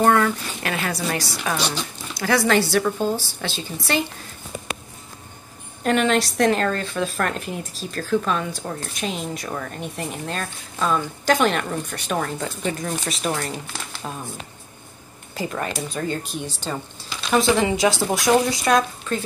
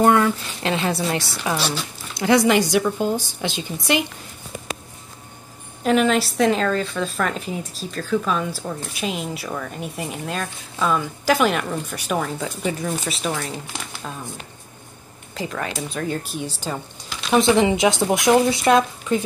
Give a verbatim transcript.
warm, and it has a nice um, it has nice zipper pulls, as you can see, and a nice thin area for the front if you need to keep your coupons or your change or anything in there. Um, definitely not room for storing, but good room for storing um, paper items or your keys too. Comes with an adjustable shoulder strap.